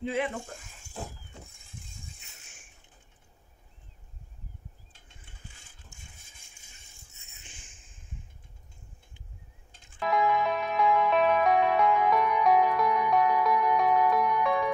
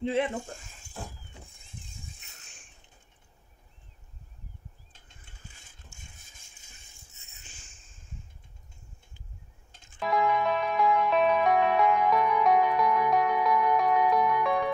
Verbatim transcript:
Nu er den oppe.